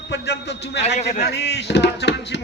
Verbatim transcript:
পর্যন্ত তুমি খাইতে জানিস